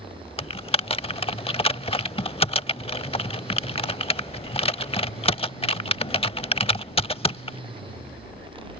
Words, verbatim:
(no speech)